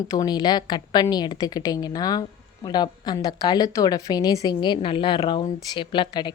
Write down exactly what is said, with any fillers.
துணியில் கட் பண்ணி எடுத்துக்கிட்டிங்கன்னா அந்த கழுத்தோட ஃபினிஷிங்கே நல்லா ரவுண்ட் ஷேப்பில் கிடைக்கும்.